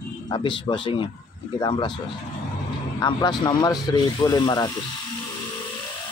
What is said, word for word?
habis bosingnya. Kita amplas bos, amplas nomor seribu lima ratus.